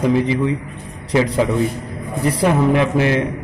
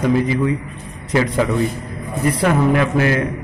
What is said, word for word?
बदतमीजी हुई, छेड़छाड़ हुई, जिससे हमने अपने